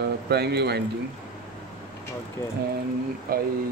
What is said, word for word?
uh, primary winding. Okay. And I